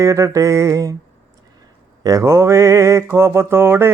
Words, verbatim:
യഹോവേ കോപത്തോടെ